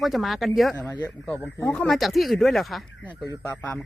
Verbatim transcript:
ก็จะมากันเยอะมาเยอะมันก็บางทีอ๋อเขามาจากที่อื่นด้วยเหรอคะเนี่ยก็อยู่ป่าปาม